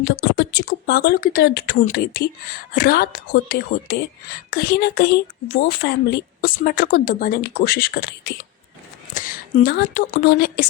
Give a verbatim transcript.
तक उस बच्चे को पागलों की तरह ढूंढ रही थी। रात होते होते कहीं ना कहीं वो फैमिली उस मैटर को दबाने की कोशिश कर रही थी। ना तो उन्होंने इस